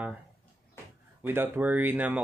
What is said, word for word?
without worry na